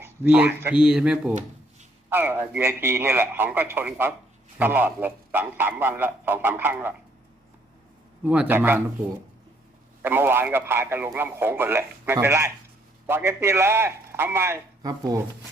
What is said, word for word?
วี ไอ พี ใช่ไหมปู่เออ วี ไอ พี นี่แหละของก็ชนเขาตลอดเลยสองสามวันละสองสามครั้งละว่าจะมานะปู่แต่เมื่อวานก็พากันลงน้ำโขงหมดเลยไม่เป็นไรบอกเอฟซีเลยเอาใหม่ครับปู่